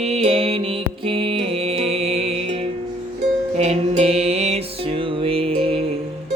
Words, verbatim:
എനിക്ക് എന്നേശുവേ